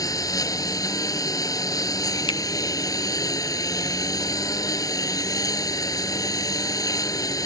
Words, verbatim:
(no speech)